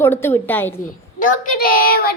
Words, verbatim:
കൊടുത്തു വിട്ടായിരുന്നു.